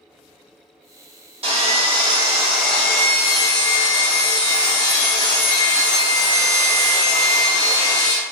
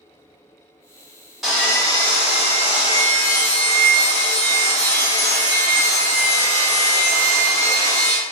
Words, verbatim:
(no speech)